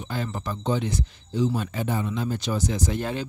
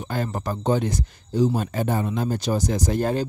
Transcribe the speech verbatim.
I am Papa God is a woman Edano Namacho says a yare